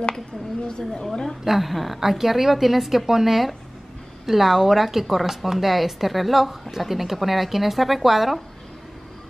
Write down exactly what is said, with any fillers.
Lo que tenemos de la hora. Ajá. Aquí arriba tienes que poner la hora que corresponde a este reloj. La tienen que poner aquí en este recuadro.